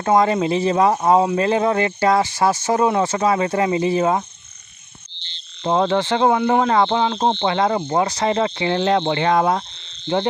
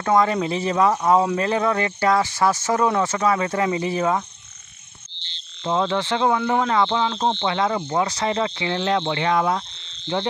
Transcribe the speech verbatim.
टଙ୍କା मिलଯିवा आ Mailer रेटा सातशह रु नौशह टଙ୍କା भितर मिलଯିवा। तो दर्शक बंधु मैंने आपण मानक पहलार बड़ साइज किणले बढ़िया हवा। जदि